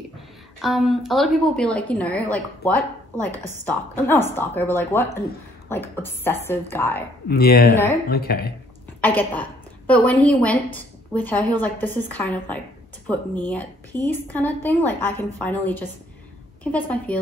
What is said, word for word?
Um, a lot of people will be like, you know, like what, like a stalk, not a stalker, but like what, an, like obsessive guy. Yeah. You know? Okay. I get that. But when he went with her, he was like, this is kind of like to put me at peace kind of thing. Like I can finally just confess my feelings.